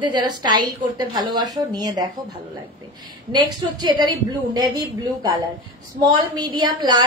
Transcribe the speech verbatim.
যারা স্টাইল করতে ভালোবাসো নিয়ে দেখো, ভালো লাগবে। নেক্সট হচ্ছে এটারই blue, navy blue colour, small medium large